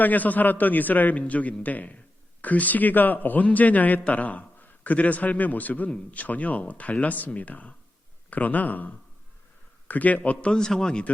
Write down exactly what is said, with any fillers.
땅에서 살았던 이스라엘 민족인데 그 시기가 언제냐에 따라 그들의 삶의 모습은 전혀 달랐습니다. 그러나 그게 어떤 상황이든